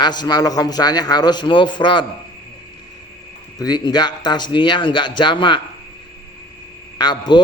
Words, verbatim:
Asmaul khamsahnya harus mufrad, enggak tasniyah, enggak jamak. Abun